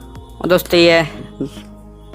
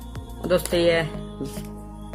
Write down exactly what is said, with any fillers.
और दोस्तों ये